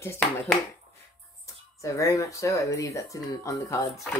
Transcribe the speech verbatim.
testing my comic. So very much so, I believe that's in on the cards for